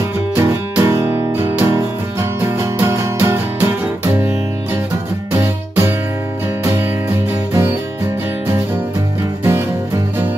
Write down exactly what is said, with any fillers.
(no speech)